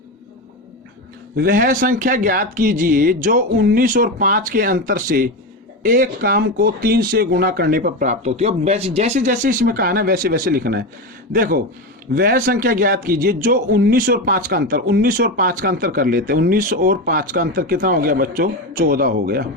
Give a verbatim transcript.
वह संख्या ज्ञात कीजिए जो उन्नीस और पाँच के अंतर से एक काम को तीन से गुणा करने पर प्राप्त होती है। और जैसे जैसे इसमें कहा ना वैसे वैसे लिखना है। देखो, वह संख्या ज्ञात कीजिए जो उन्नीस और पाँच का अंतर, उन्नीस और पाँच का अंतर कर लेते हैं। उन्नीस और पाँच का अंतर कितना हो गया बच्चों? चौदह हो गया।